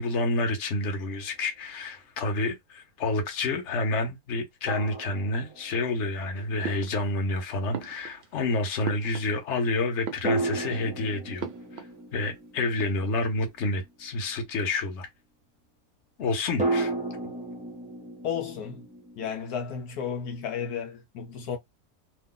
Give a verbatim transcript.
bulanlar içindir bu yüzük. Tabii balıkçı hemen bir kendi kendine şey oluyor yani ve heyecanlanıyor falan. Ondan sonra yüzüğü alıyor ve prensese hediye ediyor. Ve evleniyorlar, mutlu mesut yaşıyorlar. Olsun mu? Olsun. Yani zaten çoğu hikayede mutlu son